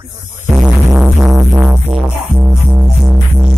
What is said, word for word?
(no speech)